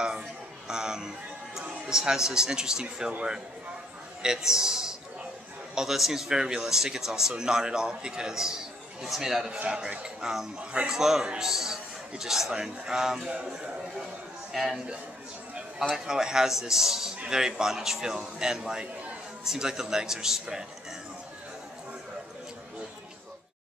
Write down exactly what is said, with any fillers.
Um, this has this interesting feel where it's, although it seems very realistic, it's also not at all because it's made out of fabric. Um, her clothes, we just learned. Um, and I like how it has this very bondage feel, and like it seems like the legs are spread. And